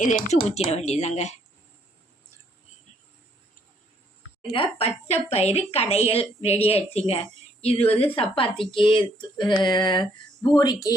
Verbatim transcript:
இதை எடுத்து ஊற்றிட வேண்டியதாங்க. பச்சை பயிறு கடையல் ரெடி ஆயிடுச்சுங்க. இது வந்து சப்பாத்திக்கு பூரிக்கு